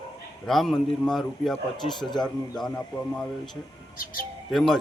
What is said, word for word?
રામ મંદિરમાં રૂપિયા પચીસ હજારનું દાન આપવામાં આવેલ છે તેમજ